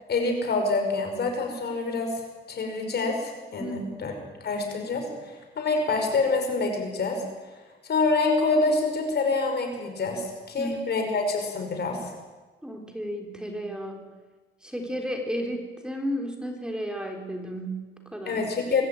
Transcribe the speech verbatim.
eriyip kalacak yani. Zaten sonra biraz çevireceğiz. Yani karıştıracağız. Ama ilk başta erimesini bekleyeceğiz. Sonra renk koyulaşınca tereyağını ekleyeceğiz. Ki rengi açılsın biraz. Okey, tereyağı. Şekeri erittim, üstüne tereyağı ekledim. Bu kadar. Evet, şeker